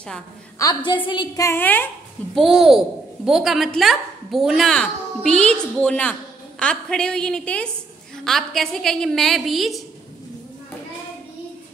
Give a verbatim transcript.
अच्छा, अब जैसे लिखा है बो, बो का मतलब बोना, बीज बोना। आप खड़े होइए नितेश, आप कैसे कहेंगे मैं बीज?